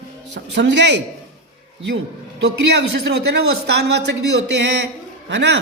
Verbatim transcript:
समझ गए? यूं तो क्रिया विशेषण होते हैं ना, वो स्थानवाचक भी होते हैं, है ना।